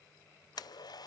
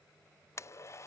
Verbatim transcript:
(no speech)